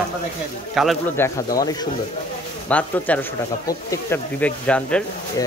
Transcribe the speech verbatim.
কালারগুলো দেখা দাও, অনেক সুন্দর। মাত্র তেরোশো টাকা প্রত্যেকটা বিবেক ব্র্যান্ডের